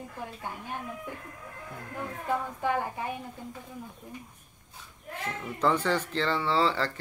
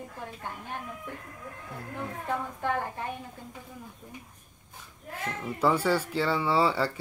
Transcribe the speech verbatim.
por el cañal nos fuimos. Nos buscamos toda la calle, no que nosotros nos fuimos. Entonces, quieran no, aquí